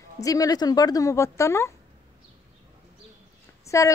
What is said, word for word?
دي ميلتون برضو مبطنه، سعر